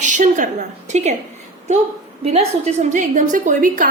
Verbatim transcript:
Action करना, ठीक है। तो बिना सोचे समझे एकदम से कोई भी काम